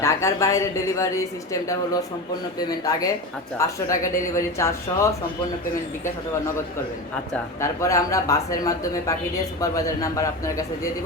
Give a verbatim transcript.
ঢাকার বাইরে ডেলিভারি সিস্টেমটা হলো সম্পূর্ণ পেমেন্ট আগে আচ্ছা পাঁচশো টাকা ডেলিভারি চার্জ সহ সম্পূর্ণ পেমেন্ট বিকাশ অথবা নগদ করবেন। আচ্ছা, তারপরে আমরা বাসের মাধ্যমে পাঠিয়ে দিয়ে সুপারভাইজারের নাম্বার আপনার কাছে দিয়ে দিব।